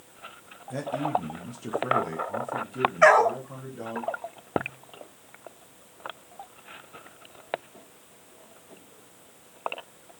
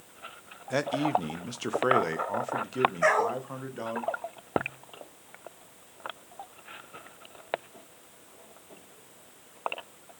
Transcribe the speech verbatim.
That evening, Mister Fraley offered to give me five hundred dollars.